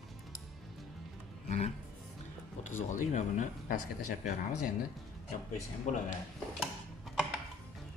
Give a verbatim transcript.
Mana o'tkazib oldik va buni pastga tashlab beramiz. Endi yopib qo'ysa ham bo'laveradi.